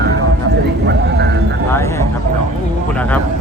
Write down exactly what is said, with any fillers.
หลายแห่งครับพี่น้องคุณนะครับ